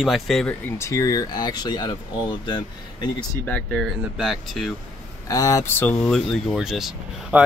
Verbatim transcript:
My favorite interior actually out of all of them, and you can see back there in the back too, absolutely gorgeous. All right.